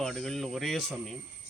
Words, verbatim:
വാർഡുകളിൽ ഒരേ സമയം